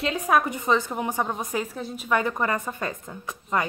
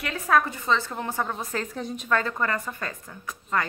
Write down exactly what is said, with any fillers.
aquele saco de flores que eu vou mostrar pra vocês que a gente vai decorar essa festa. Vai!